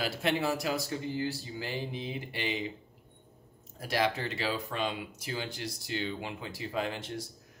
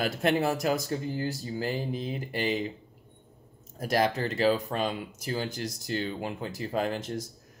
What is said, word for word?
Uh, depending on the telescope you use, you may need a adapter to go from two inches to one point two five inches.